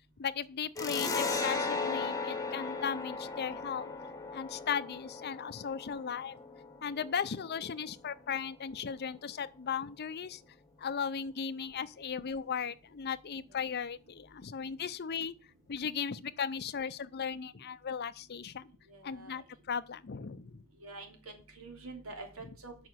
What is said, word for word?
But if they play excessively, it can damage their health and studies and a social life. And the best solution is for parents and children to set boundaries, allowing gaming as a reward, not a priority. So in this way, video games become a source of learning and relaxation and Yeah, not a problem. yeah. In conclusion, the effects of